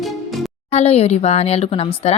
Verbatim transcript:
Hello everyone, ಎಲ್ರಿಗೂ ನಮಸ್ಕಾರ.